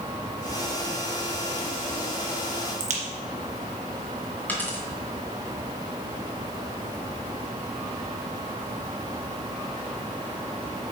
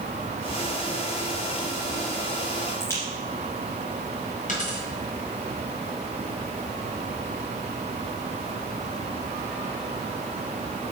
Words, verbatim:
(no speech)